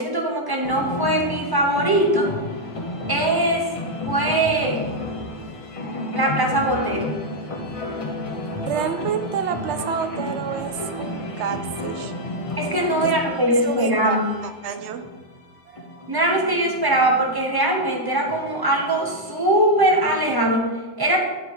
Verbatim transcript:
siento como que no fue mi favorito, es, fue la Plaza Botero. Realmente la Plaza Botero es un catfish. Es que no era lo que yo esperaba. No era lo que yo esperaba porque realmente era como algo súper alejado. Era